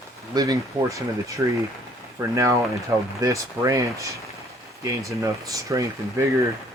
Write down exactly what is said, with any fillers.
living portion of the tree for now until this branch gains enough strength and vigor